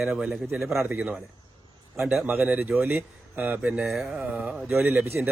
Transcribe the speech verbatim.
പോലെയൊക്കെ ചില പ്രാർത്ഥിക്കുന്ന പോലെ. പണ്ട് മകനൊരു ജോലി പിന്നെ ജോലി ലഭിച്ച്